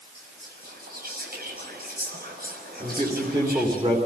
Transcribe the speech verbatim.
Look at the most